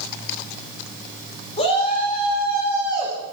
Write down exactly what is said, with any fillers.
(no speech)